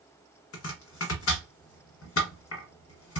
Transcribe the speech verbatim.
(no speech)